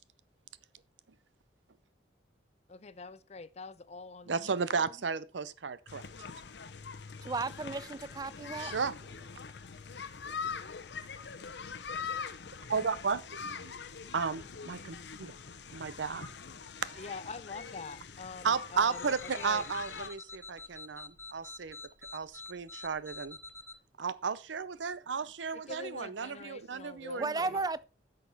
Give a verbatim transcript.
Okay, that was great. That was all on. That's the on the back side of the postcard, correct? Do I have permission to copy that? Sure. Hold on, what? Um, my computer, my back. Yeah, I love that. Um, I'll I'll um, put a okay. I'll, I'll let me see if I can um I'll save the I'll screenshot it and I'll I'll share with it I'll share with anyone. None of you none of you are whatever I